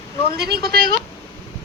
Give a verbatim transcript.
নন্দিনী কোথায় গো?